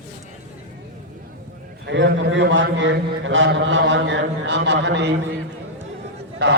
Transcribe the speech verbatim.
Saya tunggu makin, kalau pernah makin, angkat ni.